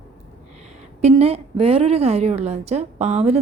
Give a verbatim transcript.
പിന്നെ വേറൊരു കാര്യമുള്ളതെന്ന് വെച്ചാൽ പാവൽ